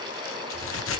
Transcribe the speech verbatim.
(no speech)